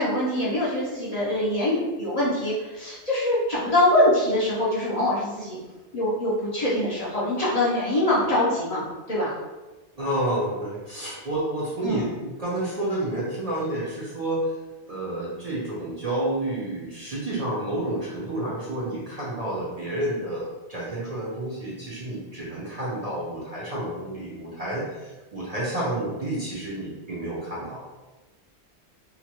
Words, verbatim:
有问题，也没有觉得自己的呃言语有问题，就是找不到问题的时候，就是往往是自己有有不确定的时候，你找不到原因嘛，着急嘛，对吧？哦，对。我我从你嗯。刚才说的里面听到一点是说，呃，这种焦虑，实际上某种程度上说，你看到的别人的展现出来的东西，其实你只能看到舞台上的努力，舞台舞台下的努力，其实你并没有看到。